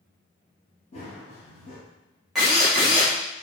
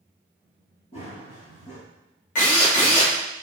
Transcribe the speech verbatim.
(no speech)